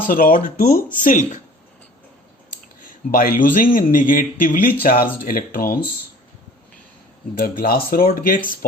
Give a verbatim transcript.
rod to silk. By losing negatively charged electrons, the glass rod gets